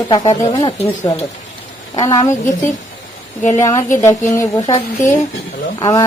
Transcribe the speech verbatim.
টাকা দেবে না তুমি চলো। কারণ আমি গেছি, গেলে আমাকে ডেকে নিয়ে বসাক দিয়ে আমার